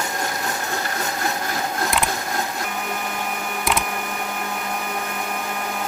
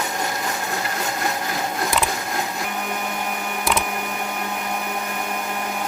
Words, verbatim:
(no speech)